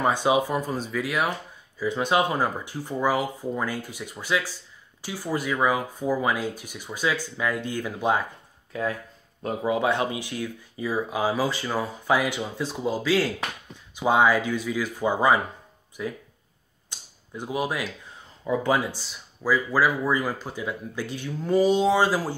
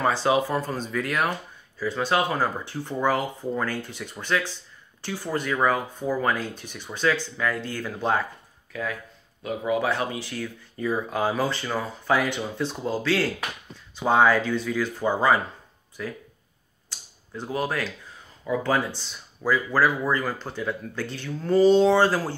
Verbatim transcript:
My cell phone from this video. Here's my cell phone number, two four zero, four one eight, two six four six, two four zero, four one eight, two six four six, Matty Dave in the black, okay? Look, we're all about helping you achieve your uh, emotional, financial, and physical well-being. That's why I do these videos before I run, see? Physical well-being, or abundance, whatever word you want to put there, that, that gives you more than what you